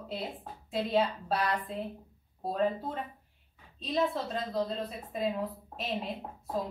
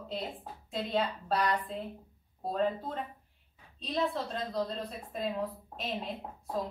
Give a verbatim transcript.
es, sería base por altura. Y las otras dos de los extremos, n, son